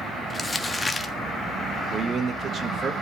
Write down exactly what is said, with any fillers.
Were you in the kitchen first?